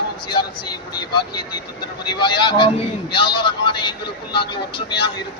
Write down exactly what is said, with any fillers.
ஜியாரத் செய்யக்கூடிய பாக்கியத்தை தந்தருள்வாயாக. யா அல்லாஹ் ரஹ்மானே, எங்களுக்குள் நாங்கள் ஒற்றுமையாக இருப்போம்.